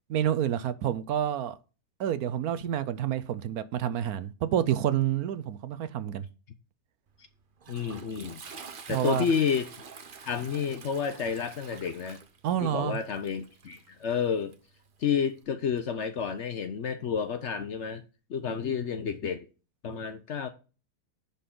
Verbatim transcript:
เมนูอื่นเหรอครับผมก็เออเดี๋ยวผมเล่าที่มาก่อนทำไมผมถึงแบบมาทำอาหารเพราะปกติคนรุ่นผมเขาไม่ค่อยทำกันอืมอืมเพราะว่าแต่ตัวพี่ทำนี่เพราะว่าใจรักตั้งแต่เด็กนะอ๋อเหรอที่บอกว่าทำเองเออที่ก็คือสมัยก่อนเนี่ยเห็นแม่ครัวเขาทำใช่ไหมด้วยความที่ยังเด็กๆประมาณเก้า